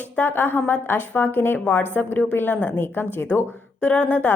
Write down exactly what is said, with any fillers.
ഇഷ്താഖ് Ahmed അഷ്ഫാഖിനെ WhatsApp ഗ്രൂപ്പിൽ നിന്ന് നീക്കം ചെയ്തു. തുടർന്ന്